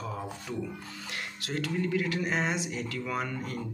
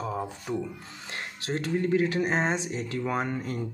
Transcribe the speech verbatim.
of two. So it will be written as eighty-one into